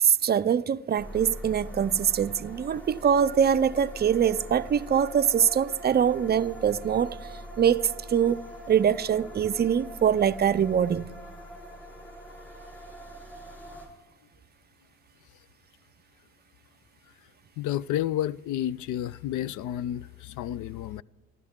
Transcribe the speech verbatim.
struggle to practice in a consistency, not because they are like a careless, but because the systems around them does not makes to reduction easily for like a rewarding. The framework is uh, based on sound environment.